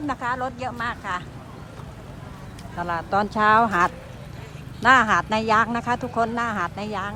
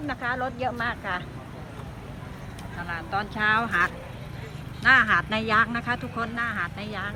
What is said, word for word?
นะคะรถเยอะมากค่ะตลาดตอนเช้าหาดหน้าหาดนายางนะคะทุกคนหน้าหาดนายาง